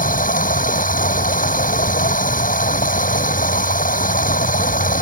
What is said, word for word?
(no speech)